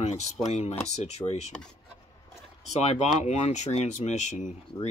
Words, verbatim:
Explain my situation. So I bought one transmission